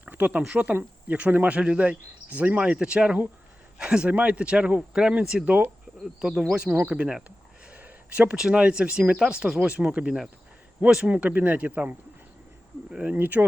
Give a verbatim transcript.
хто там, що там, якщо нема ще людей, займаєте чергу, займаєте чергу в Кременці до, то до восьмого кабінету. Все починається всі митарства з восьмого кабінету. В восьмому кабінеті там нічого